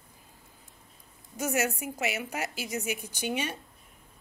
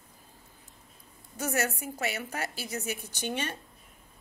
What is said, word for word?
duzentos e cinquenta e dizia que tinha